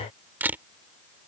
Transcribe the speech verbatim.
(no speech)